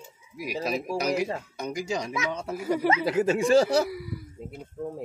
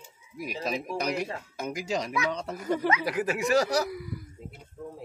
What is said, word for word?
Tanggi, tanggi, tanggi dyan. Hindi makakatanggi dyan. Tanggi, tanggi, tanggi sa.